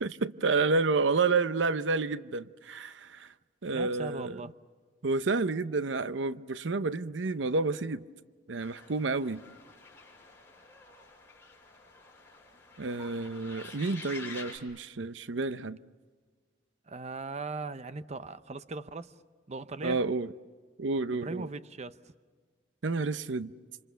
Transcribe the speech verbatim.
تعالى لا، والله لا، اللعب سهل جدا. لاعب سهل آه، والله. هو سهل جدا. هو برشلونة باريس دي موضوع بسيط، يعني محكومة قوي. آه مين طيب؟ لا عشان مش مش في بالي حد. آه يعني انت خلاص كده، خلاص نقطة اه ليا. قول، قول قول قول. ابراهيموفيتش يا اسطى. يا نهار اسود.